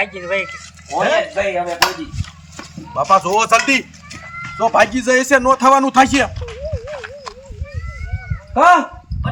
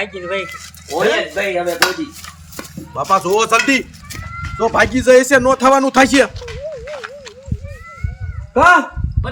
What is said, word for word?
ભાગી ભાઈ ઓય ભાઈ હવે બોડી બાપા જો જલ્દી તો ભાગી જાય છે નો થવાનું થાય છે કા